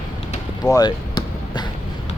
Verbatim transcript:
but